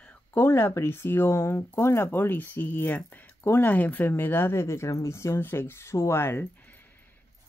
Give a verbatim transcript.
con la prisión, con la policía, con las enfermedades de transmisión sexual,